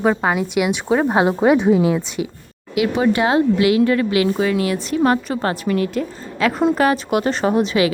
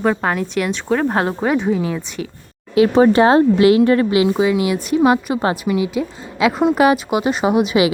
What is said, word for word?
একবার পানি চেঞ্জ করে ভালো করে ধুয়ে নিয়েছি। এরপর ডাল ব্লেন্ডারে ব্লেন্ড করে নিয়েছি মাত্র পাঁচ মিনিটে। এখন কাজ কত সহজ হয়ে গেছে।